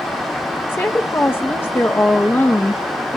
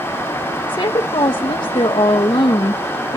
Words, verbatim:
Santa Claus lives there all alone.